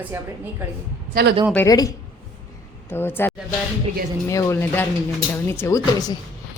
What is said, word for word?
પછી આપણે નીકળીએ. ચાલો તો હું ભાઈ રેડી. તો ચાલ બહાર નીકળી ગયા છે ને મેહુલ ને ધાર્મિક ને બધા નીચે ઉતરે છે.